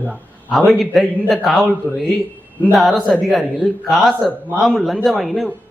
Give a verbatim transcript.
அவங்கிட்ட இந்த காவல்துறை இந்த அரசு அதிகாரிகள் காசை மாமூல் லஞ்சம் வாங்கின்னு